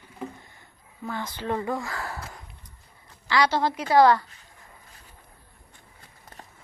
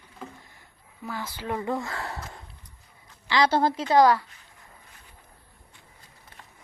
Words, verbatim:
মাছ ললো আহ তহঁত কেইটা